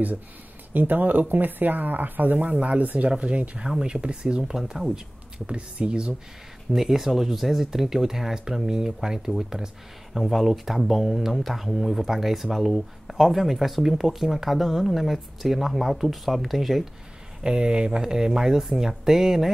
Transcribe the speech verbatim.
Então eu comecei a, a fazer uma análise em geral, pra gente, realmente eu preciso de um plano de saúde. Eu preciso, esse valor de duzentos e trinta e oito reais pra mim, quarenta e oito parece, é um valor que tá bom, não tá ruim, eu vou pagar esse valor. Obviamente vai subir um pouquinho a cada ano, né, mas seria normal, tudo sobe, não tem jeito. É, é, mas assim, até, né,